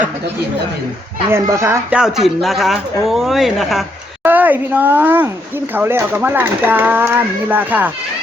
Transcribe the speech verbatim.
เจ้าถิ่นเจ้าถิ่นเงียนบ่คะเจ้าถิ่นนะคะโอ้ยนะคะเอ้ยพี่น้องกินข้าวแล้วก็มาล้างจานนี่ล่ะค่ะ